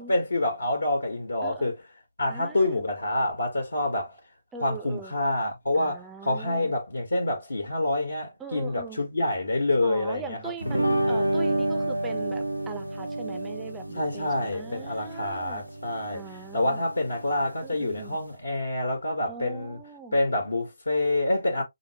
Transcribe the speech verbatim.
เป็นฟีลแบบ outdoor กับ indoor เออคืออ่าๆอาถ้าตุ้ยหมูกระทะอะบัสจะชอบแบบเอความคุ้มอๆค่า เพราะๆอาว่าเขาให้แบบอย่างเช่นแบบสี่ห้าร้อยอย่างเงี้ยเอกินแบบอชุดๆใหญ่ได้เลๆอ๋อยอะไรออย่างเงี้ยครับตุ้ยมันเอ่อตุ้ยนี่ก็คือเป็นแบบอะลาคาร์ตใช่ไหมไม่ได้แบบใบุฟเฟช่ต์ใช่ไหมอาๆเป็นอะลาคาร์ตใช่ อแต่ว่าถ้าาเป็นนักล่าก็อืจะอยู่ในห้องมๆๆแอร์แล้วก็แบบอ๋เป็นอเป็นแบบบุฟเฟต์เอ๊ยเป็นอา